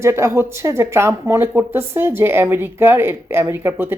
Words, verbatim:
যেটা হচ্ছে যে ট্রাম্প মনে করতেছে যে আমেরিকার আমেরিকার প্রতি